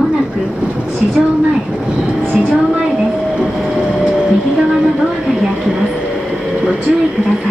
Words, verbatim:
まもなく市場前、市場前です。右側のドアが開きます。ご注意ください。